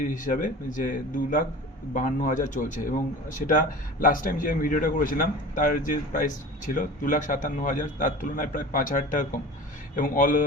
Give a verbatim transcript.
হিসাবে যে দু লাখ বাহান্ন হাজার চলছে এবং সেটা লাস্ট টাইম যে আমি ভিডিওটা করেছিলাম তার যে প্রাইস ছিল দু লাখ সাতান্ন হাজার, তার তুলনায় প্রায় পাঁচ হাজার টাকা কম এবং অল